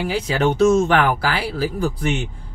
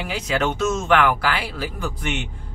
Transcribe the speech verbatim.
anh ấy sẽ đầu tư vào cái lĩnh vực gì,